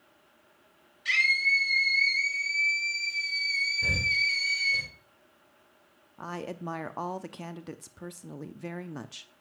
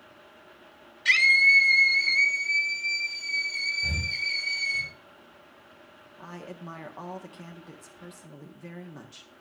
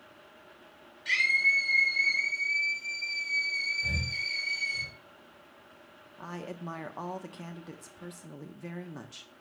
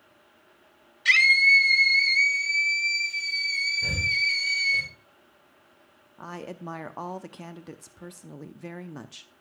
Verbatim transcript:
I admire all the candidates personally very much.